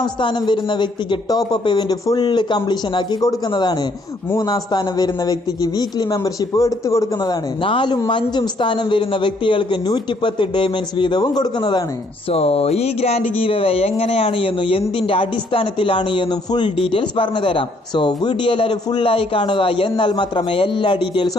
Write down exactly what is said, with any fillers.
സ്ഥാനം വരുന്ന വ്യക്തിക്ക് top up event full completion ആക്കി കൊടുക്കുന്നതാണ്. മൂന്നാം സ്ഥാനം വരുന്ന വ്യക്തിക്ക് വീക്ക്ലി മെമ്പർഷിപ്പ് എടുത്തു കൊടുക്കുന്നതാണ്. നാലും അഞ്ചും സ്ഥാനം വരുന്ന വ്യക്തികൾക്ക് നൂറ്റി പത്ത് ഡയമണ്ട്സ് വീതവും കൊടുക്കുന്നതാണ്. സോ ഈ ഗ്രാൻഡ് ഗീവ് അവേ എങ്ങനെയാണ് എന്നും എന്തിന്റെ അടിസ്ഥാനത്തിലാണ് എന്നും ഫുൾ ഡീറ്റെയിൽസ് പറഞ്ഞു തരാം. സോ വീഡിയോ എല്ലാവരും ഫുള്ളായി കാണുക, എന്നാൽ മാത്രമേ എല്ലാ ഡീറ്റെയിൽസും